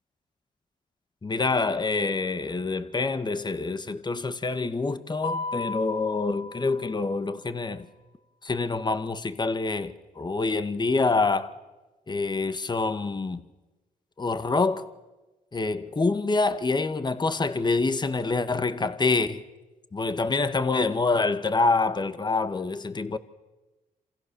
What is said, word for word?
Mira, eh, depende, se- sector social y gusto, pero creo que lo- los géneros, géneros más musicales hoy en día eh, son o rock, eh, cumbia y hay una cosa que le dicen el R K T, porque también está muy de moda el trap, el rap, ese tipo.